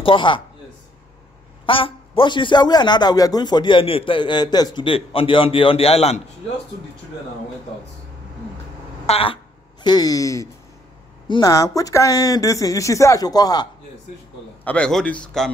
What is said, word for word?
Call her. Yes. Huh? But she said we are now that we are going for D N A te uh, test today on the on the on the island. She just took the children and went out. Mm. Ah, hey, nah. Which kind this thing? She said I should call her. Yes, say she call her. I beg hold this camera.